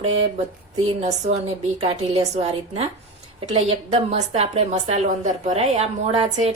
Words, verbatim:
આપણે બધી નસો ને બી કાઢી લેશું આ રીતના, એટલે એકદમ મસ્ત આપણે મસાલો અંદર ભરાય. આ મોળા છે